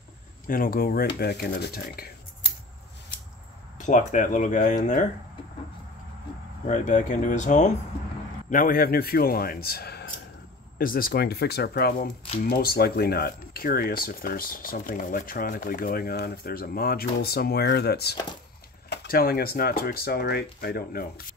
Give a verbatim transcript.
and it'll go right back into the tank. Pluck that little guy in there, right back into his home. Now we have new fuel lines. Is this going to fix our problem? Most likely not. Curious if there's something electronically going on, if there's a module somewhere that's telling us not to accelerate. I don't know.